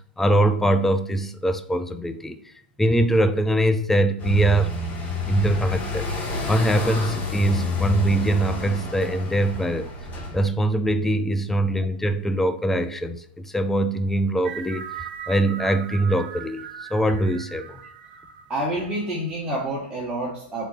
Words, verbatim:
are all part of this responsibility. We need to recognize that we are interconnected. What happens is one region affects the entire planet. Responsibility is not limited to local actions, it's about thinking globally while acting locally. So, what do you say more? I will be thinking about a lot